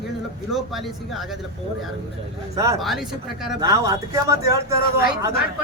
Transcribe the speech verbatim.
ಹೇಳಿಲ್ಲ, ಬಿಲೋ ಪಾಲಿಸಿಗೆ ಆಗೋದಿಲ್ಲ. ಪವರ್ ಯಾರು ಪಾಲಿಸಿ ಪ್ರಕಾರ ನಾವು ಅದಕ್ಕೆ ಮತ್ತೆ ಹೇಳ್ತಾ ಇರೋದು.